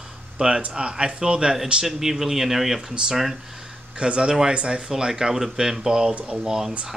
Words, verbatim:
But uh, I feel that it shouldn't be really an area of concern, because otherwise I feel like I would have been bald a long time.